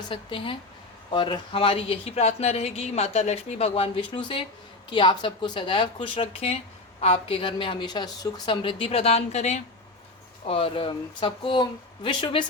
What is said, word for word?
सकते हैं। और हमारी यही प्रार्थना रहेगी माता लक्ष्मी भगवान विष्णु से कि आप सबको सदैव खुश रखें, आपके घर में हमेशा सुख समृद्धि प्रदान करें और सबको विश्व में